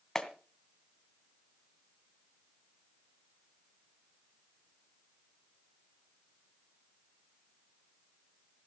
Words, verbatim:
(no speech)